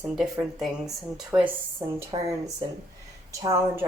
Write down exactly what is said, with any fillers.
and different things and twists and turns and challenge